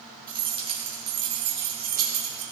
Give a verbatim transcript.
(no speech)